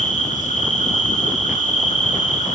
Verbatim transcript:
(no speech)